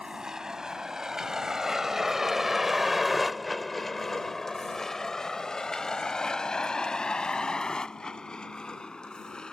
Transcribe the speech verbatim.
(no speech)